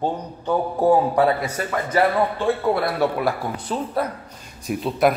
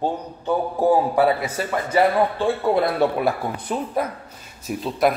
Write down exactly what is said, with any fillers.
punto com para que sepas, ya no estoy cobrando por las consultas. Si tú estás